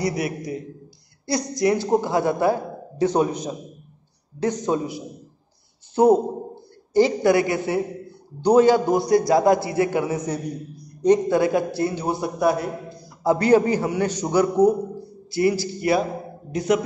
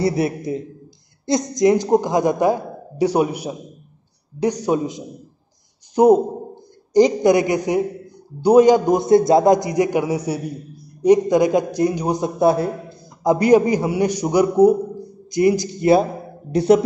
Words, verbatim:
नहीं देखते। इस चेंज को कहा जाता है डिसोल्यूशन डिसोल्यूशन सो एक तरीके से दो या दो से ज़्यादा चीज़ें करने से भी एक तरह का चेंज हो सकता है। अभी अभी हमने शुगर को चेंज किया, डिसअपियर